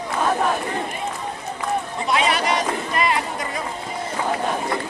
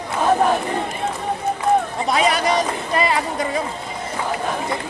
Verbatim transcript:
भाई आगे आगे करो